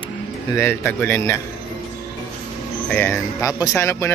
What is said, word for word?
dahil tagulan na. Ayan, tapos hanap muna